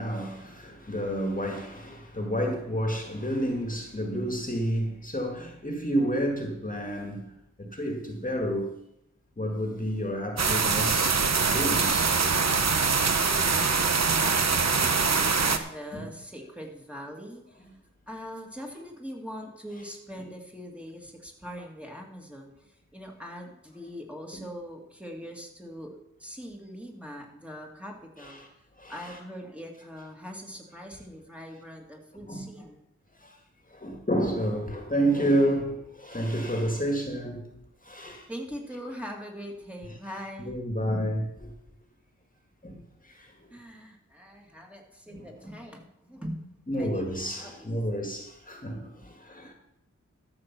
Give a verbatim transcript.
uh, the white the whitewashed buildings, the blue sea. So if you were to plan a trip to Peru, what would be your absolute must experience? The Sacred Valley. I'll definitely want to spend a few days exploring the Amazon. You know, I'd be also curious to see Lima, the capital. I've heard it uh, has a surprisingly vibrant uh, food scene. So thank you. Thank you for the session. Thank you too. Have a great day. Bye. Bye. I haven't seen the time. No Can you read worries. out, No please? worries.